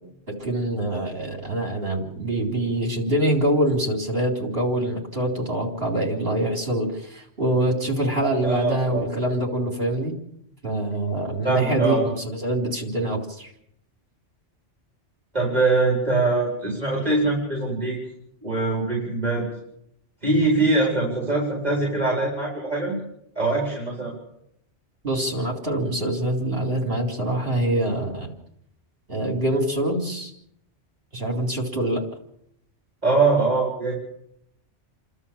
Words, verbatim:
لكن آه، انا انا بي- بيشدني جو المسلسلات وجو انك تقعد تتوقع بقى ايه اللي هيحصل، وتشوف الحلقة اللي بعدها اه والكلام ده كله، فاهمني؟ فمن الناحية فاهمك دي اه. المسلسلات بتشدني اكتر. طب آه، انت اسمع، قلت لي سمعت بريزون بريك وبريكنج باد، في في في مسلسلات فانتازيا كده علقت معاك ولا حاجه؟ او اكشن مثلا؟ بص، من اكتر المسلسلات اللي علقت معايا بصراحة هي جيم اوف ثرونز. مش عارف انت شفته ولا لا. اه اه جاي.